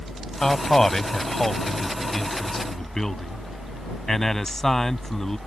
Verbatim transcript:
Car party had halted at the entrance to the building and at a sign from the